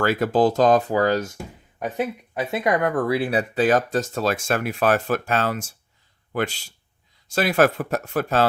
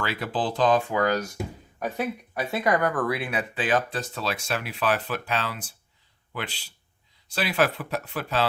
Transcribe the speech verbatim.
break a bolt off, whereas I think I think I remember reading that they upped this to like seventy-five foot-pounds, which seventy-five foot-pounds